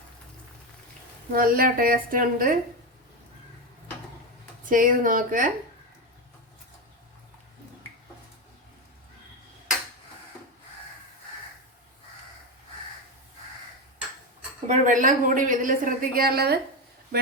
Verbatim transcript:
നല്ല ടേസ്റ്റ് ഉണ്ട്. ചെയ്ത് നോക്ക്. അപ്പോൾ വെള്ളം കൂടി ഇതിൽ ശ്രദ്ധിക്കാനുള്ളത്